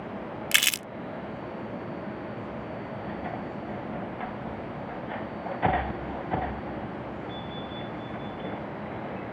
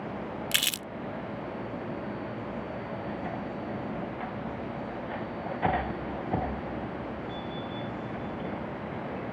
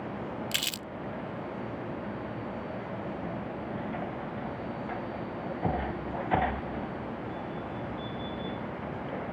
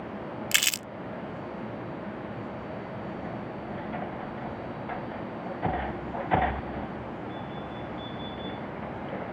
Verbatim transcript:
(no speech)